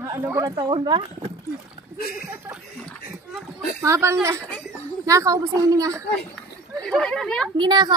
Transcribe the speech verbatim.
Ano ba na taon ba? Mga pang nakakaubos ng hininga. Hindi na